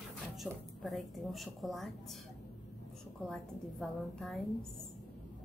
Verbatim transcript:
Peraí que tem um chocolate. Chocolate de Valentine's.